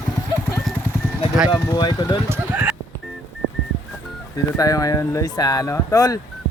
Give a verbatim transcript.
Nagulo ang buhay ko dun. Dito tayo ngayon, Loy, sa ano? Tol!